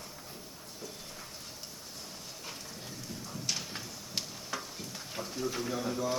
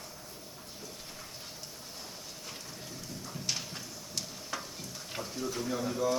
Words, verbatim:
박지로 정리합니다.